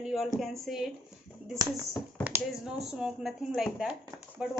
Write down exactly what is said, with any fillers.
you all can see it. This is, there is no smoke, nothing like that. But